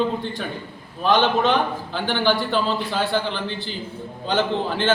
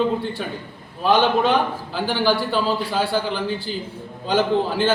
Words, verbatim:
గుర్తించండి. వాళ్ళకు కూడా అందరం కలిసి తమ వంతు సహాయ సహకారాలు అందించి వాళ్ళకు అన్ని